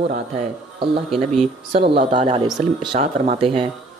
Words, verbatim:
हो रहा है। अल्लाह के नबी सल्लल्लाहु अलैहि वसल्लम इरशाद फरमाते हैं,